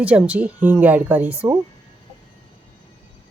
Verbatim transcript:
ચમચી હિંગ એડ કરીશું.